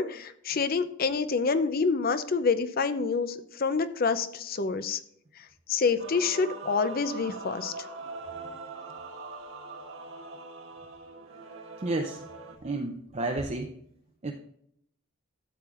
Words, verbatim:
sharing anything, and we must to verify news from the trust source. Safety should always be first. Yes, in privacy, it